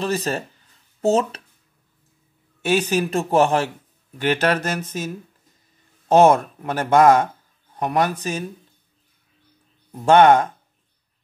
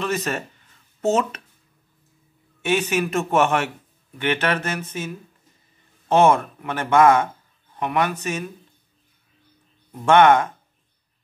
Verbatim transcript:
দিছে পুট এই চিনটো কোৱা হয় গ্ৰেটাৰ দেন চিন অর মানে বা সমান চিন বা